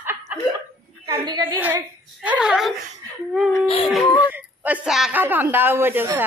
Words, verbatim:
কান্দি কান্দি শেষ। চাহ খা ঠাণ্ডা হ'ব দিয়ক।